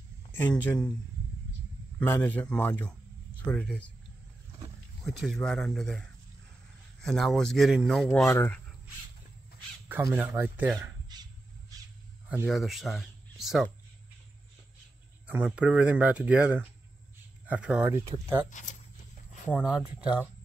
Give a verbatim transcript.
engine management module. That's what it is, which is right under there. And I was getting no water coming out right there on the other side. So I'm going to put everything back together after I already took that foreign object out.